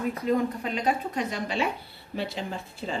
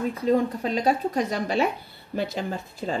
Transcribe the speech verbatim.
ዊክ ሊሆን ከፈለጋችሁ ከዛም በላይ መጨመር ትችላላችሁ